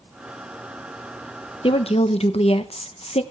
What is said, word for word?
They were guilty duplicates, sick